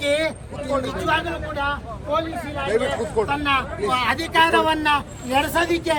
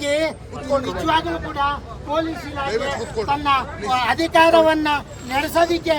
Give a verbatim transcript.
ನಿಜವಾಗ್ಲೂ ಕೂಡ ಪೊಲೀಸ್ ಇಲಾಖೆ ತನ್ನ ಅಧಿಕಾರವನ್ನ ನಡೆಸೋದಿಕ್ಕೆ